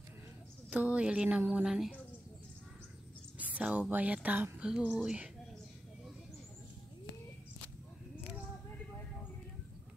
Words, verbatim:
Tuh, ili namuna nih. Sa ubaya taboy.